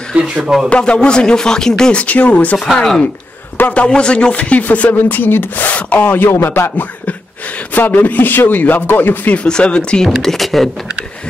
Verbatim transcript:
Did trip over. Bruv, that wasn't your fucking this. Chill, it's a prank. Bruv, that wasn't your FIFA seventeen. You. Oh, yo, my back. Fam, let me show you. I've got your FIFA seventeen, you dickhead.